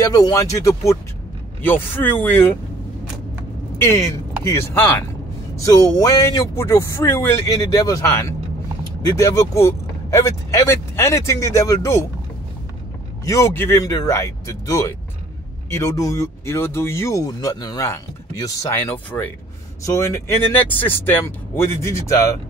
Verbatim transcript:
ever want you to put your free will in his hand. So when you put your free will in the devil's hand, the devil could, every, every, anything the devil do, you give him the right to do it. It'll do you, it'll do you nothing wrong. You sign up for it. So in, in the next system with the digital,